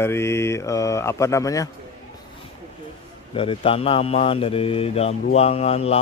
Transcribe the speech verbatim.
dari uh, apa namanya, dari tanaman, dari dalam ruangan,